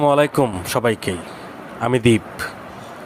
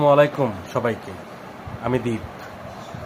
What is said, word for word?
আসসালামু আলাইকুম সবাইকে। আমি দীপ।